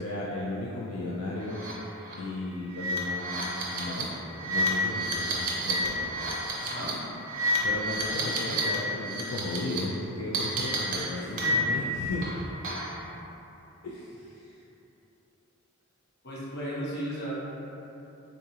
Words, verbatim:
sea el único millonario y los demás no, no sé por qué se hace todo. Ajá. Pero también es como digo, que es pues bueno, sí, o sea,